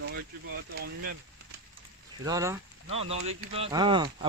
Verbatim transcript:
On récupère en lui-même. C'est là, là? Non, dans le récupérateur. Ah.